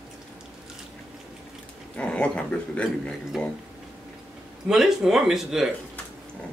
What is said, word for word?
I don't know what kind of biscuit they be making, boy. When it's warm, it's good.